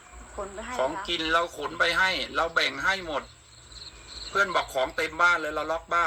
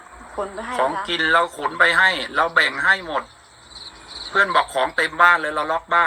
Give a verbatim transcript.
ขนไปให้ของกินเราขนไปให้เราแบ่งให้หมดเพื่อนบอกของเต็มบ้านเลยเราล็อกบ้าน